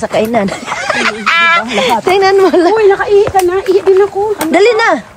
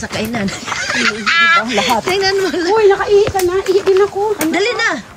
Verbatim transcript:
Sa kainan. Tingnan mo lang. Uy, nakaihi ka na. Ihi din ako. Dali na.